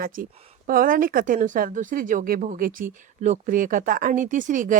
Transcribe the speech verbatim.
पौराणिक कथेनुसार दुसरी जोगे भोगेची लोकप्रिय कथा आणि तिसरी